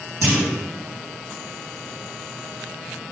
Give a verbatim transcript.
(no speech)